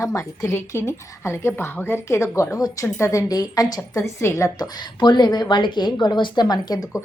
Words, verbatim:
మైథిలికిని అలాగే బావగారికి ఏదో గొడవ వచ్చి ఉంటుందండి అని చెప్తుంది శ్రీలతతో. పోలేవే వాళ్ళకి ఏం గొడవ వస్తే మనకెందుకు,